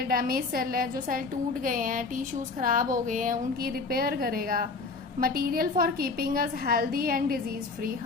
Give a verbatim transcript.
Damage cell है, जो cell टूट गए हैं, टिश्यूज़ ख़राब हो गए हैं, उनकी रिपेयर करेगा। Material for keeping us healthy and disease free.